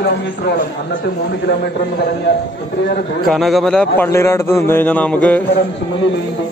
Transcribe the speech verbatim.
കനകമല പള്ളിയുടെ അടുത്ത് നിന്ന് കഴിഞ്ഞാൽ നമുക്ക്